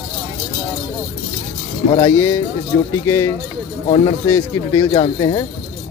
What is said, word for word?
और आइए इस जोटी के ऑनर से इसकी डिटेल जानते हैं।